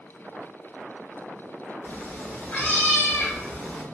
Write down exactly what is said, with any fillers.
(no speech)